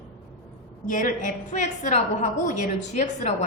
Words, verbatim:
얘를 에프엑스라고 하고 얘를 지엑스라고